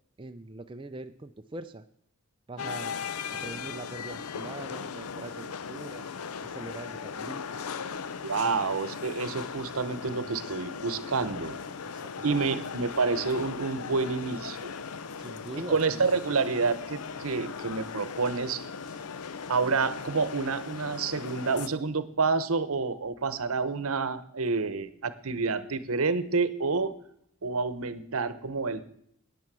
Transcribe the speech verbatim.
en lo que viene a ver con tu fuerza. Vas a prevenir la pérdida muscular, vas a mejorar tu postura, acelerar tu metabolismo. Wow, es que eso justamente es lo que estoy buscando y me, me parece un, un buen inicio. Y con esta regularidad que, que, que me propones, ¿habrá como una, una segunda, un segundo paso o, o pasar a una eh, actividad diferente o, o aumentar como el